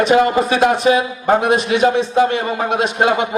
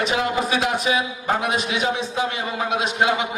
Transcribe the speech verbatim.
এছাড়া উপস্থিত আছেন বাংলাদেশ নিজামে ইসলামী এবং বাংলাদেশ খেলাফত